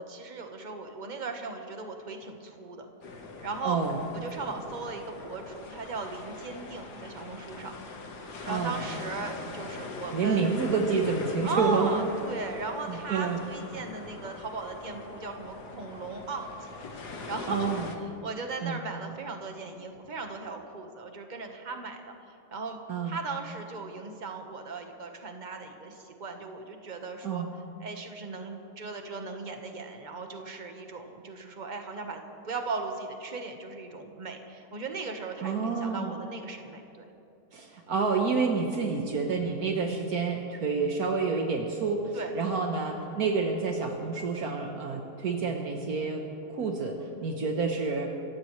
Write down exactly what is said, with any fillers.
其实有的时候我我那段时间我就觉得我腿挺粗的，然后我就哦。上网搜了一个博主，他叫林坚定，在小红书上。然后当时哦。就是我连名字都记这么清楚。哦，对，然后他推嗯。荐的那个淘宝的店铺叫什么恐龙 Aunt，然后哦，我就在那儿买了非常多件衣服，非常多条裤子，我就是跟着他买的。然后他当时嗯。就影响我的一个穿搭的一个习惯，就我就觉得说，哦。哎，是不是能遮的遮，能掩的掩，然后就是一种就是说，哎，好像把不要暴露自己的缺点，就是一种美。我觉得那个时候他有影响到我的那个哦。审美，对。哦，因为你自己觉得你那段时间腿稍微有一点粗，对。然后呢，那个人在小红书上，呃，推荐的那些裤子，你觉得是